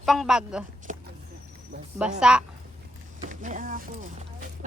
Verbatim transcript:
Pang bag. Basa. Basa. May ako.